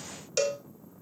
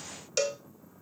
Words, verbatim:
(no speech)